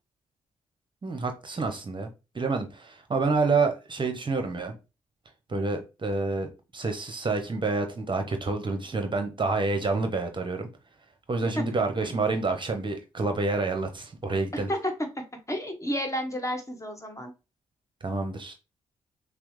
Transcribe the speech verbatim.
Hı, haklısın aslında ya. Bilemedim. Ama ben hala şey düşünüyorum ya. Böyle e, sessiz sakin bir hayatın daha kötü olduğunu düşünüyorum. Ben daha heyecanlı bir hayat arıyorum. O yüzden şimdi bir arkadaşımı arayayım da akşam bir klaba yer ayarlatsın. Oraya gidelim. İyi eğlenceler size o zaman. Tamamdır.